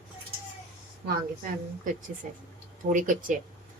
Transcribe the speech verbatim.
वांगे पण कच्चेच आहेत, थोडी कच्ची आहे.